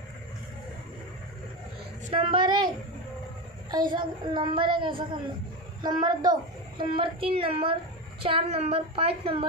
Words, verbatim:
number एक ऐसा, number एक ऐसा करना, नंबर दो, नंबर तीन, नंबर चार, नंबर पाँच, नंबर